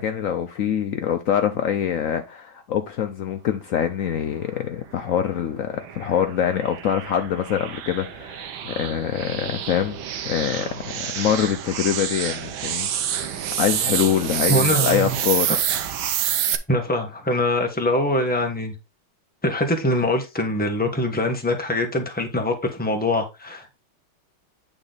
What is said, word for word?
يعني لو في لو تعرف اي اوبشنز ممكن تساعدني في حوار ال... في الحوار ده يعني، او تعرف حد مثلا قبل كده آه، فاهم، آه، مر بالتجربة دي يعني، فاهمني؟ عايز حلول، عايز اي وانا افكار. انا فاهم، انا في الاول يعني الحتة اللي لما قلت ان اللوكال براندز ناجحة جدا انت خلتني افكر في الموضوع.